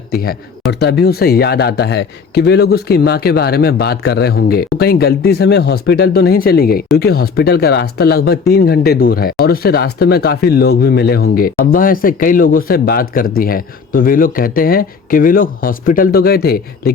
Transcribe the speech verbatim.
है और तभी उसे याद आता है कि वे लोग उसकी माँ के बारे में बात कर रहे होंगे। तो कहीं गलती से मैं हॉस्पिटल तो नहीं चली गई, क्योंकि हॉस्पिटल का रास्ता लगभग तीन घंटे दूर है और उससे रास्ते में काफी लोग भी मिले होंगे। अब वह ऐसे कई लोगों से बात करती है तो वे लोग कहते हैं कि वे लोग हॉस्पिटल तो गए थे लेकिन